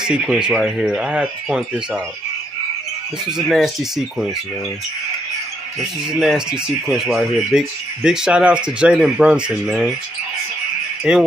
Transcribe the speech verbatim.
sequence right here. I have to point this out. This was a nasty sequence, man. This is a nasty sequence right here. Big, big shout outs to Jalen Brunson, man. And